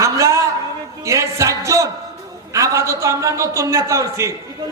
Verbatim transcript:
আমরা এই চারজন আপাতত আমরা নতুন নেতা হয়েছি।